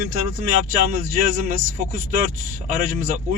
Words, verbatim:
Bugün tanıtım yapacağımız cihazımız Focus dört aracımıza uyumlu.